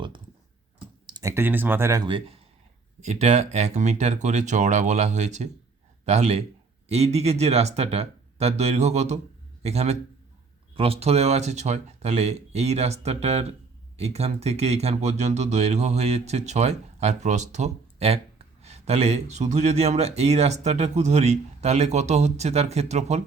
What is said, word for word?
কত। একটা জিনিস মাথায় রাখবে, এটা এক মিটার করে চওড়া বলা হয়েছে, তাহলে এই দিকের যে রাস্তাটা তার দৈর্ঘ্য কত? এখানে প্রস্থ দেওয়া আছে ছয়, তাহলে এই রাস্তাটার এখান থেকে এখান পর্যন্ত দৈর্ঘ্য হয়ে যাচ্ছে ছয় আর প্রস্থ এক। তাহলে শুধু যদি আমরা এই রাস্তাটাকে ধরি তাহলে কত হচ্ছে তার ক্ষেত্রফল?